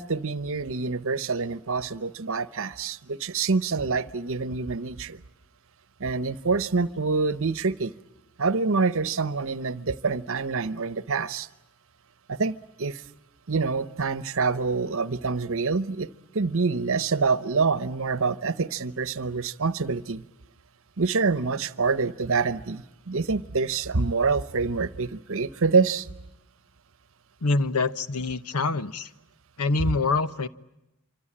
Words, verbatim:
to be nearly universal and impossible to bypass, which seems unlikely given human nature. And enforcement would be tricky. How do you monitor someone in a different timeline or in the past? I think if you know time travel uh, becomes real, it could be less about law and more about ethics and personal responsibility, which are much harder to guarantee. Do you think there's a moral framework we could create for this? And that's the challenge. Any moral framework